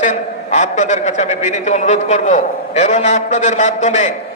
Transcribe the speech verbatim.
আপনাদের কাছে আমি বিনীত অনুরোধ করব এবং আপনাদের মাধ্যমে